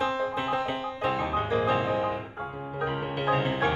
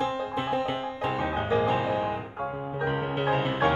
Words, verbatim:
(no speech)